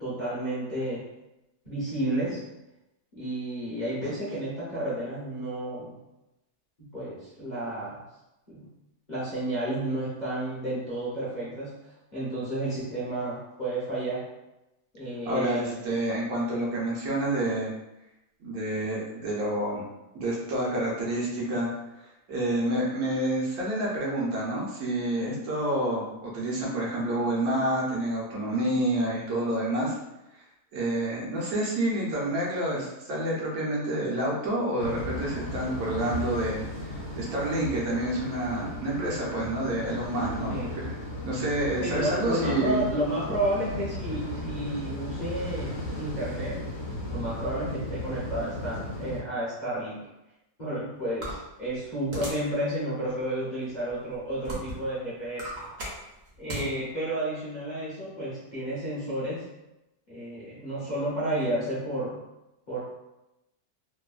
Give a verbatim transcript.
totalmente visibles y hay veces que en estas carreteras no, pues las, las señales no están del todo perfectas, entonces el sistema puede fallar. Ahora, Eh, este, en cuanto a lo que mencionas de, de, de lo, de esta característica, eh, me, me sale la pregunta, ¿no? Si esto utilizan, por ejemplo, Google Maps, tienen autonomía y todo lo demás, eh, no sé si el internet los sale propiamente del auto o de repente se están colgando de, de Starlink, que también es una, una empresa, pues, ¿no? De Elon Musk, ¿no? sí. Que, no sé, Sí, ¿sabes lo, algo? lo más Si... proba- lo más probable es que si, si use internet, lo más probable es que esté conectado a, Star- eh, a Starlink. Bueno, pues es su propia empresa y no creo que vaya a utilizar otro, otro tipo de G P S. Eh, pero adicional a eso, pues tiene sensores, eh, no solo para guiarse por, por